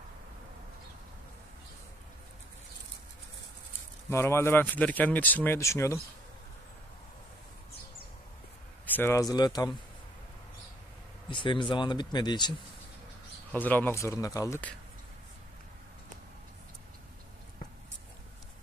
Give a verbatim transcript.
Normalde ben filleri kendim yetiştirmeyi düşünüyordum. Sera hazırlığı tam istediğimiz zamanda bitmediği için hazır almak zorunda kaldık.